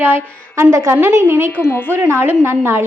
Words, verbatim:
அந்த கண்ணனை நினைக்கும் ஒவ்வொரு நாளும் நன்னாள்.